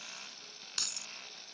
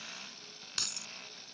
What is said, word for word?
(no speech)